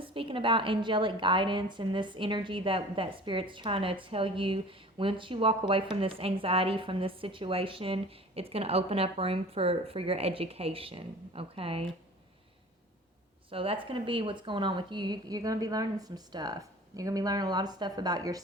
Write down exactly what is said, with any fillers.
speaking about angelic guidance and this energy that, that Spirit's trying to tell you. Once you walk away from this anxiety, from this situation, it's going to open up room for, for your education, okay? So that's going to be what's going on with you. You're going to be learning some stuff. You're going to be learning a lot of stuff about yourself.